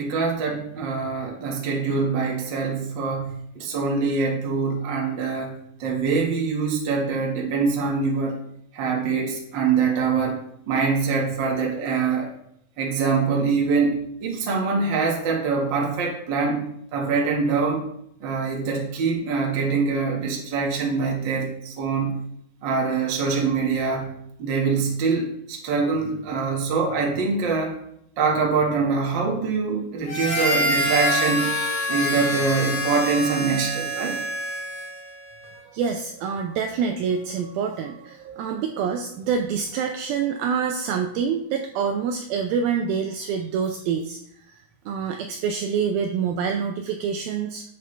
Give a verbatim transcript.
because that uh, the schedule by itself uh, it's only a tool, and uh, the way we use that uh, depends on your habits and that our mindset for that uh, example. Even if someone has that uh, perfect plan the written down, uh, if they keep uh, getting a distraction by their phone or uh, social media, they will still struggle. Uh, so I think uh, talk about and uh, how do you reduce the distraction is that uh, importance and next step, right? Yes, uh, definitely it's important uh, because the distraction are something that almost everyone deals with those days, uh, especially with mobile notifications